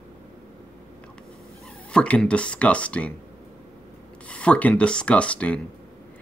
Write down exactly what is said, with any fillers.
Frickin' disgusting. Frickin' disgusting.